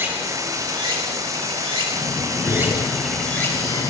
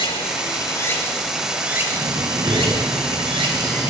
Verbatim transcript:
(no speech)